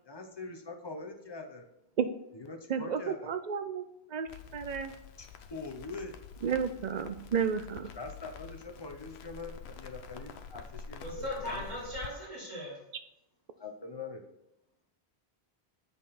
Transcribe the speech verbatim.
دهن سرویس و کاورت کرده دیگه من چیکار کردم؟ بسپره اوه نمیخوام نمیخوام دست دفعه داشته تارگیتش که من یه نفری ارتش گیرم استاد تنهاز چند سالشه؟ هفته نمیدونم